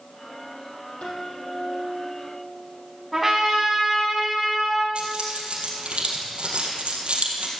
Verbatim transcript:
(no speech)